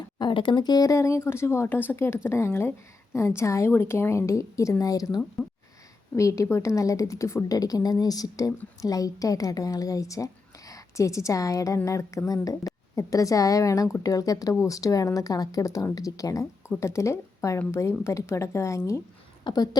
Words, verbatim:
അവിടേക്ക് ഒന്ന് കയറി ഇറങ്ങി കുറച്ച് ഫോട്ടോസൊക്കെ എടുത്തിട്ട് ഞങ്ങൾ ചായ കുടിക്കാൻ വേണ്ടി ഇരുന്നായിരുന്നു. വീട്ടിൽ പോയിട്ട് നല്ല രീതിക്ക് ഫുഡ് അടിക്കണ്ടെന്ന് വെച്ചിട്ട് ലൈറ്റായിട്ടാട്ടോ ഞങ്ങൾ കഴിച്ചത്. ചേച്ചി ചായയുടെ എണ്ണ എടുക്കുന്നുണ്ട്. എത്ര ചായ വേണം, കുട്ടികൾക്ക് എത്ര ബൂസ്റ്റ് വേണമെന്ന് കണക്കെടുത്തുകൊണ്ടിരിക്കുകയാണ്. കൂട്ടത്തിൽ പഴംപൊരിയും പരിപ്പുവടയൊക്കെ വാങ്ങി. അപ്പോൾ ഇത്ര